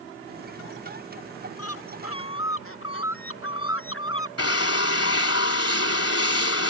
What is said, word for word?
(no speech)